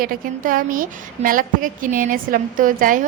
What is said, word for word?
এটা কিন্তু আমি মেলার থেকে কিনে এনেছিলাম। তো যাই হোক